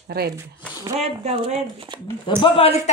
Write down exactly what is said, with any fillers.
Red. Red daw, red. Babalik